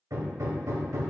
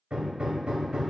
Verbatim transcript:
(no speech)